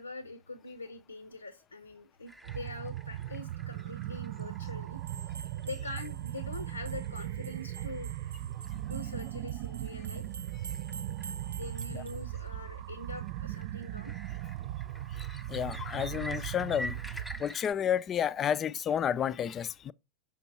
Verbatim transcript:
Word it could be very dangerous. I mean, if they have practiced completely in virtually, they can't, they don't have that confidence to do surgeries in real life. They may Yeah. lose or end up something wrong. Yeah, as you mentioned, um, virtual reality has its own advantages.